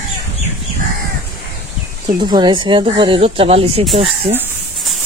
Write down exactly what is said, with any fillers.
তো দুপুরে দুপুরে রোদটা বালি শীত আসছে।